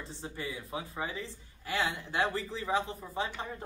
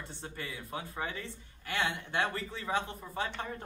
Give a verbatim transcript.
participate in Fun Fridays and that weekly raffle for five pirate dollars.